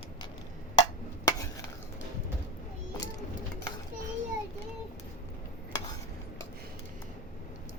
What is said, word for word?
(no speech)